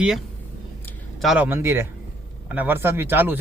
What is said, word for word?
ચાલો મંદિરે, અને વરસાદ બી ચાલુ છે.